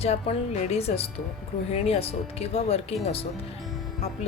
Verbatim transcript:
ज्या आपण लेडीज असतो, गृहिणी असोत किंवा वर्किंग असोत, आपलं